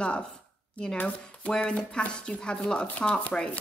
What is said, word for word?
love, you know, where in the past you've had a lot of heartbreak.